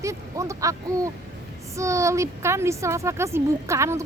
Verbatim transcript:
waktu untuk aku selipkan di sela-sela kesibukan untuk